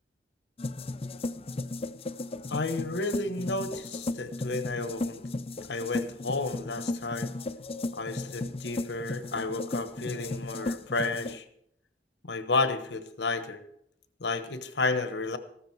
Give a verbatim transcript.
I really noticed it when I, I went home last time. I slept deeper, I woke up feeling more fresh. My body feels lighter, like it's finally relaxed.